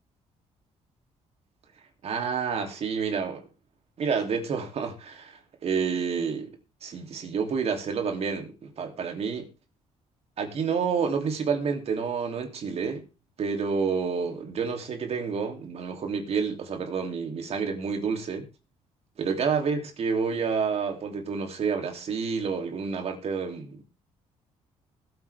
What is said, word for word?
Ah, sí, mira, mira, de hecho, eh, si, si yo pudiera hacerlo también, pa- para mí, aquí no, no principalmente, no, no en Chile, pero yo no sé qué tengo, a lo mejor mi piel, o sea, perdón, mi, mi sangre es muy dulce, pero cada vez que voy a, ponte tú, no sé, a Brasil o alguna parte